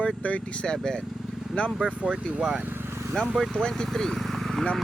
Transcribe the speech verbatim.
thirty-seven, number forty-one, number twenty-three, number